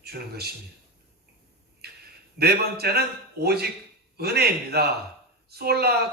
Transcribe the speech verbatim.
주는 것입니다. 네 번째는 오직 은혜입니다. 솔라